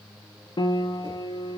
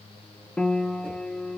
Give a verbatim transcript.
(no speech)